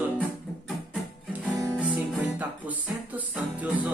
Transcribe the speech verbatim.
cinquenta por cento santo e os